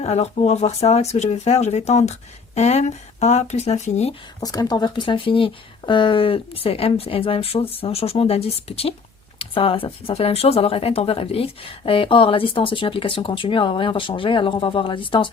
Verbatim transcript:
Alors pour avoir ça, ce que je vais faire, je vais tendre m à plus l'infini. Parce que m tend vers plus l'infini, euh, c'est m, c'est la même chose, c'est un changement d'indice petit. Ça, ça, ça fait la même chose, alors fn tend vers f de x. Et or, la distance est une application continue, alors rien ne va changer. Alors on va voir la distance